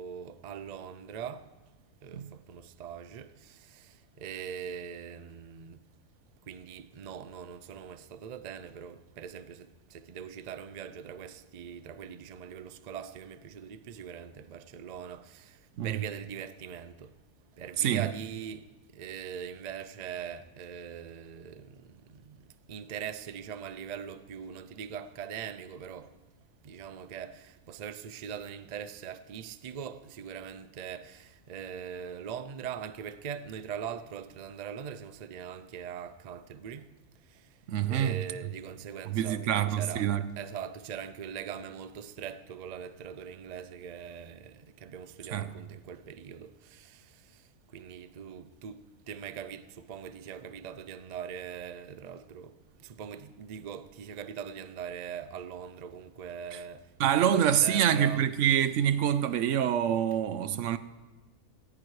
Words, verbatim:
a Londra, eh, ho fatto uno stage, ehm, quindi no, no, non sono mai stato ad Atene, però per esempio se, se ti devo citare un viaggio tra questi, tra quelli diciamo a livello scolastico che mi è piaciuto di più, sicuramente è Barcellona, per via del divertimento, per via Sì, di eh, invece eh, interesse diciamo a livello più, non ti dico accademico, però diciamo che possa aver suscitato un interesse artistico, sicuramente eh, Londra, anche perché noi tra l'altro oltre ad andare a Londra siamo stati anche a Canterbury, mhm. e di Ho conseguenza quindi visitato, sì, c'era, la- esatto, c'era anche un legame molto stretto con la letteratura inglese che, che abbiamo studiato certo. appunto in quel periodo. Quindi tu, tu ti è mai capito, suppongo ti sia capitato di andare, tra l'altro, suppongo ti, dico, ti sia capitato di andare a Londra o comunque Ma a in Londra sì, anche Inghilterra. perché tieni conto, beh, io sono